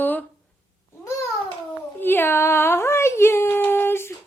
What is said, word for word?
Bu. Ya hayır.